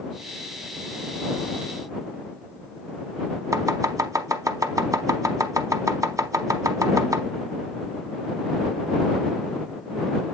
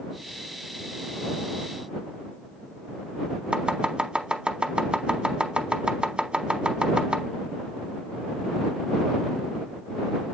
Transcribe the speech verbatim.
(no speech)